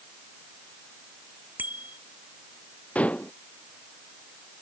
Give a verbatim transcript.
(no speech)